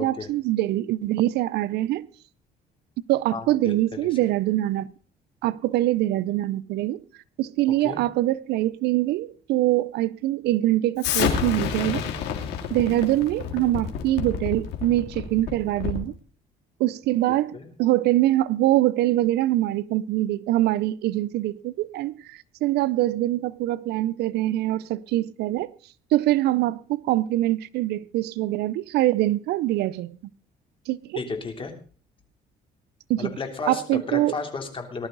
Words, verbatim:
आप सिर्फ दिल्ली दिल्ली से आ रहे हैं तो आपको दिल्ली से देहरादून आना आपको पहले देहरादून आना पड़ेगा। उसके लिए आप अगर फ्लाइट लेंगे तो आई थिंक एक घंटे का फ्लाइट में मिल जाएगा। देहरादून में हम आपकी होटल में चेक इन करवा देंगे। उसके बाद होटल में वो होटल वगैरह हमारी कंपनी देख हमारी एजेंसी देखेगी। एंड सिंस आप दस दिन का पूरा प्लान कर रहे हैं और सब चीज़ कर रहे हैं तो फिर हम आपको कॉम्प्लीमेंट्री ब्रेकफास्ट वगैरह भी हर दिन का दिया जाएगा। ठीक है ठीक है ठीक है मतलब ब्रेकफास्ट ब्रेकफास्ट बस कॉम्प्लीमेंट्री